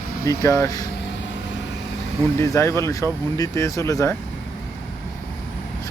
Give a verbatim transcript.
বিকাশ, হুন্ডি যাই বলেন সব হুন্ডিতে চলে যায়।